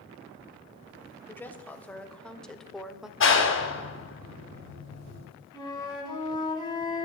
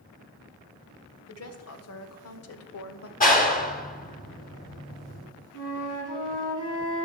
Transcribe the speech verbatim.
The dress tops are accounted for, but